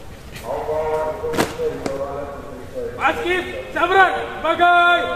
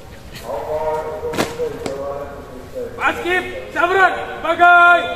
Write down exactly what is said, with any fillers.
Askip, Samran, sebagai